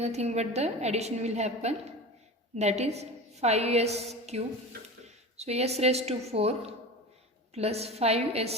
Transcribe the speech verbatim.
nothing but the addition will happen, that is five s cube. So s raised to four plus five s